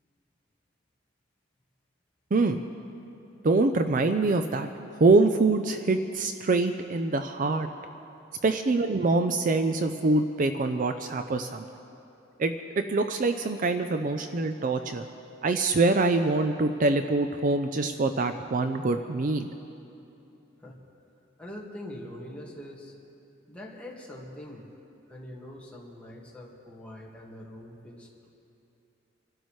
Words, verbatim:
Hmm. Don't remind me of that. Home foods hit straight in the heart, especially when mom sends a food pic on WhatsApp or something. It it looks like some kind of emotional torture. I swear I want to teleport home just for that one good meal. Huh. Another thing, loneliness is that adds something. And you know, some nights are quiet and the room feels